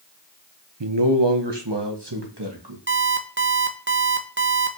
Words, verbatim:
He no longer smiled sympathetically.